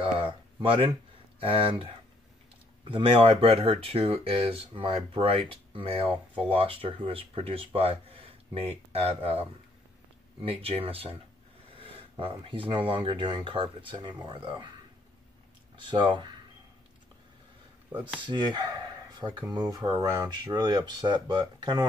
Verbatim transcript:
uh, mutton, and the male I bred her to is my bright male Veloster, who is produced by Nate at um, Nate Jameson. Um, he's no longer doing carpets anymore, though. So let's see if I can move her around. She's really upset, but I kind of